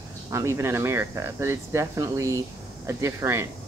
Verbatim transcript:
um, even in America. But it's definitely a different